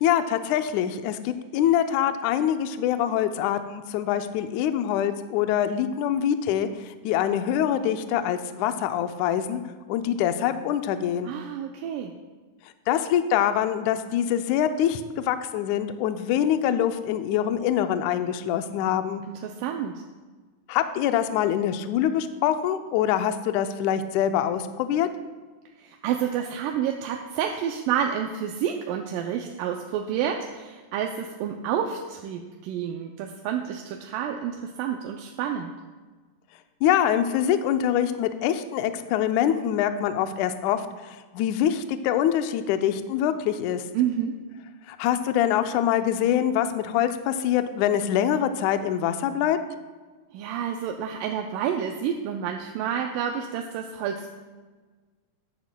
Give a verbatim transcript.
Ja, tatsächlich. Es gibt in der Tat einige schwere Holzarten, zum Beispiel Ebenholz oder Lignum vitae, die eine höhere Dichte als Wasser aufweisen und die deshalb untergehen. Ah, okay. Das liegt daran, dass diese sehr dicht gewachsen sind und weniger Luft in ihrem Inneren eingeschlossen haben. Interessant. Habt ihr das mal in der Schule besprochen oder hast du das vielleicht selber ausprobiert? Also das haben wir tatsächlich mal im Physikunterricht ausprobiert, als es um Auftrieb ging. Das fand ich total interessant und spannend. Ja, im Physikunterricht mit echten Experimenten merkt man oft erst oft, wie wichtig der Unterschied der Dichten wirklich ist. Mhm. Hast du denn auch schon mal gesehen, was mit Holz passiert, wenn es längere Zeit im Wasser bleibt? Ja, also nach einer Weile sieht man manchmal, glaube ich, dass das Holz